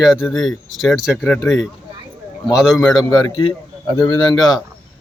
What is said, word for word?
ముఖ్య అతిథి state secretary Madhavi madam గారికి, అదేవిధంగా